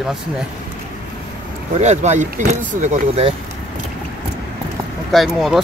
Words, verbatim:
出ますね。とりあえずまあいっぴきずつということで、もう一回戻